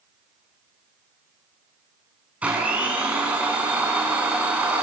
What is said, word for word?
(no speech)